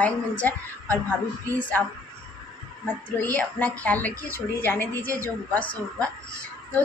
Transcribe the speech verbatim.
मिल जाए। और भाभी प्लीज़ आप मत रोइए, अपना ख्याल रखिए, छोड़िए जाने दीजिए, जो हुआ सो हुआ। तो